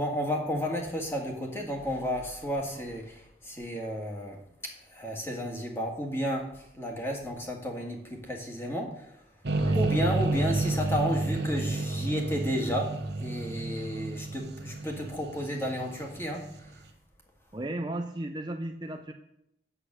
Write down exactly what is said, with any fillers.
On va, on va mettre ça de côté, donc on va soit ces, ces, euh, ces Zanzibar ou bien la Grèce, donc Santorini plus précisément, ou bien, ou bien si ça t'arrange, vu que j'y étais déjà, et je, te, je peux te proposer d'aller en Turquie. Hein. Oui, moi aussi j'ai déjà visité la Turquie.